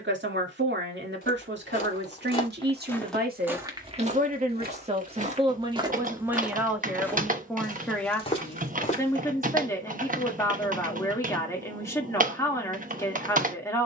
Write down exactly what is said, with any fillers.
us somewhere foreign, and the purse was covered with strange Eastern devices, embroidered in rich silks, and full of money that wasn't money at all here, only foreign curiosities. Then we couldn't spend it, and people would bother about where we got it, and we shouldn't know how on earth to get it out of it at all.